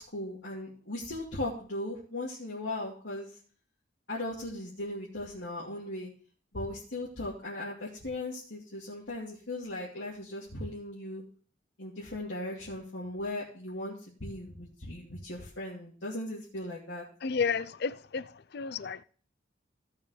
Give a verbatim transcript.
school, and we still talk though once in a while because adulthood is dealing with us in our own way. But we still talk, and I've experienced it too. Sometimes it feels like life is just pulling you in different direction from where you want to be with with your friend. Doesn't it feel like that? Yes, it's it feels like